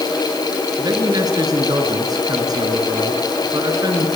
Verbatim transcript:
Letting Nestor's indulgence come to me, but I found